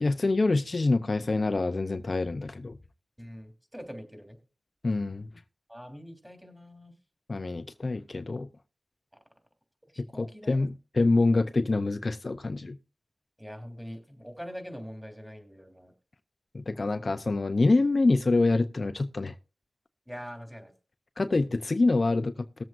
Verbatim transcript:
いや、普通に夜しちじの開催なら全然耐えるんだけど。うん。そしたら多分いけるね。うん。ああ、見に行きたいけどな。まあ見に行きたいけど、結構天天文学的な難しさを感じる。いや、本当にお金だけの問題じゃないんだよな。てか、なんかそのにねんめにそれをやるってのはちょっとね。いやー、間違いない。かといって次のワールドカップ